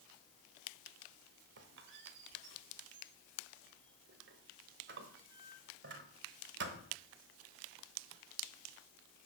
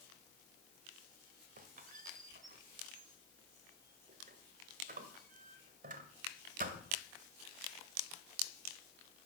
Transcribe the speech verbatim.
(no speech)